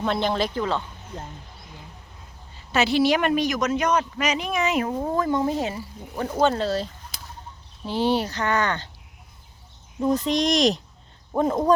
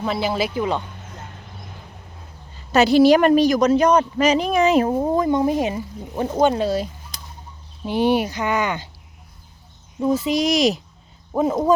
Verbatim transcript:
มันยังเล็กอยู่เหรอแต่ทีนี้มันมีอยู่บนยอดแม่นี่ไงโอ้ยมองไม่เห็นอ้วนๆเลยนี่ค่ะดูสิอ้วน